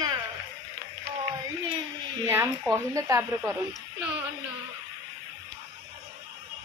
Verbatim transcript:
ma'am कहले तापर करंतु